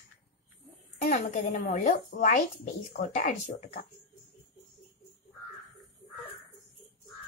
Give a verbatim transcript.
നമുക്ക് ഇതിന്റെ മുകളിൽ വൈറ്റ് ബേസ് കോട്ട് അടിച്ചു കൊടുക്കാം.